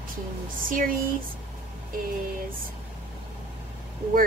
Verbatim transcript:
series is